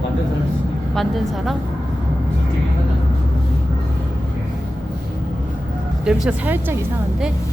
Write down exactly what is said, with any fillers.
만든 사람 있어. 만든 사람? 냄새가 살짝 이상한데?